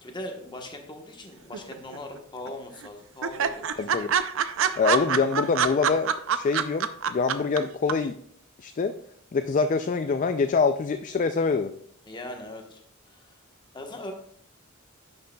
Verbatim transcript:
Bir de başkentte olduğu için başkent normal olarak pahalı olması lazım. Pahalı tabii tabii. Ee, oğlum ben burada Muğla'da şey yiyorum, bir hamburger kolayı işte. Bir de kız arkadaşıma gidiyorum kanka, geçen altı yüz yetmiş lira hesap ödedi. Yani evet. Aslında